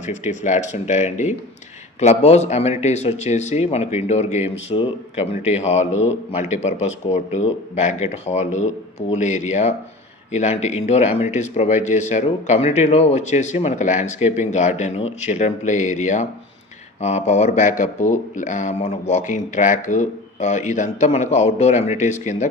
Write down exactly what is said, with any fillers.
Fifty flats ఉంటాయండి. Club house amenities వచ్చేసి మనకు indoor games, community hall, multipurpose court, banquet hall, pool area ఇలాంటి indoor amenities provide చేశారు. కమ్యూనిటీలో వచ్చేసి మనకు landscaping garden, children play area, power backup, మనకు వాకింగ్ ట్రాక్, ఇదంతా మనకు అవుట్డోర్ అమ్యూనిటీస్ కింద